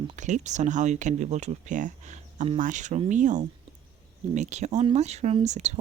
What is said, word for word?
clips on how you can be able to prepare a mushroom meal. Make your own mushrooms at home.